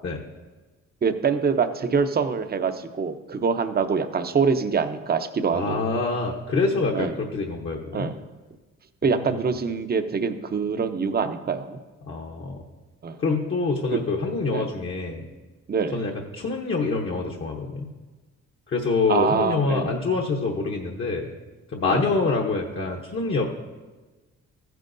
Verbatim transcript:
네. 그 밴드가 재결성을 해가지고 그거 한다고 약간 소홀해진 게 아닐까 싶기도 하고. 아, 그래서 약간 네, 그렇게 된 건가요, 그러면? 네. 그 약간 늘어진 게 되게 그런 이유가 아닐까요? 어, 네. 그럼 또 저는 그 그, 한국 영화 네, 중에 저는 네. 약간 초능력 이런 영화도 좋아하거든요. 그래서 한국 아, 영화 안 네네. 좋아하셔서 모르겠는데 그 네. 마녀라고 약간 초능력